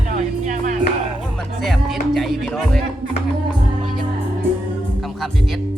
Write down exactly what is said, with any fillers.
มันแซ่บเด็ดใจพี่น้องเลยคำคำเด็ด